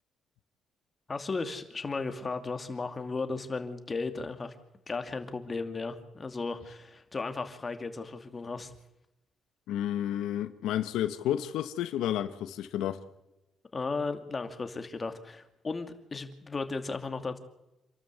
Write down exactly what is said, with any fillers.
Hast du dich schon mal gefragt, was du machen würdest, wenn Geld einfach gar kein Problem wäre? Also du einfach Freigeld zur Verfügung hast. Hm, meinst du jetzt kurzfristig oder langfristig gedacht? Äh, langfristig gedacht. Und ich würde jetzt einfach noch dazu